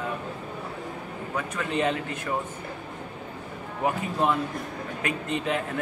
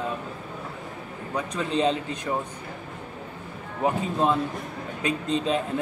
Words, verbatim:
virtual reality shows, working on big data and